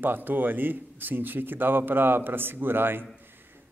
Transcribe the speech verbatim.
Empatou ali, senti que dava para segurar, hein?